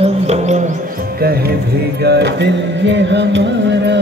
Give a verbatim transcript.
कहे भीगा दिल ये हमारा।